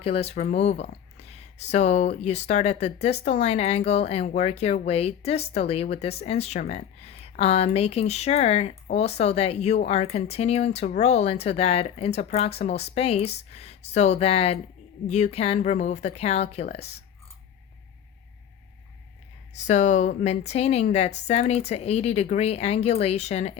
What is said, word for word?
calculus removal. So you start at the distal line angle and work your way distally with this instrument, uh, making sure also that you are continuing to roll into that interproximal space so that you can remove the calculus. So maintaining that seventy to eighty degree angulation